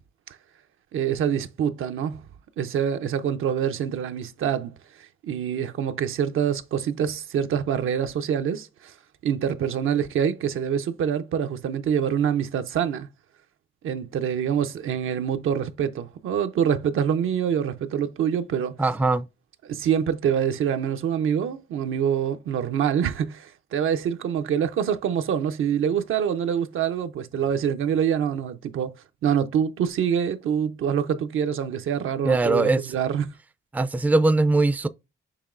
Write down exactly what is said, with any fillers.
eh, esa disputa, ¿no? Esa, esa controversia entre la amistad y es como que ciertas cositas, ciertas barreras sociales, interpersonales que hay que se debe superar para justamente llevar una amistad sana entre, digamos, en el mutuo respeto. Oh, tú respetas lo mío, yo respeto lo tuyo, pero Ajá. siempre te va a decir, al menos un amigo, un amigo normal, te va a decir como que las cosas como son, ¿no? Si le gusta algo o no le gusta algo, pues te lo va a decir. En cambio, ya no, no, tipo, no, no, tú, tú sigue, tú, tú haz lo que tú quieras, aunque sea raro, no te voy Claro, a es, juzgar. hasta cierto punto es muy